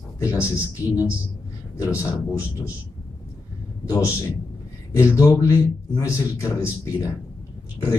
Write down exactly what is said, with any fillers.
de las esquinas de los arbustos. doce. El doble no es el que respira.